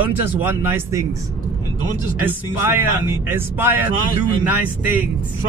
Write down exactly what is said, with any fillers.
Don't just want nice things. And don't just do aspire, things for money. Aspire Try to do nice things.